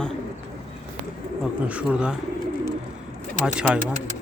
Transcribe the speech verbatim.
Bakın şurada aç hayvan.